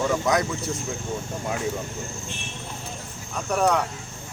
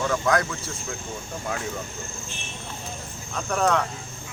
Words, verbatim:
ಅವರ ಬಾಯಿ ಮುಚ್ಚಿಸಬೇಕು ಅಂತ ಮಾಡಿರುವಂಥದ್ದು. ಆ ಥರ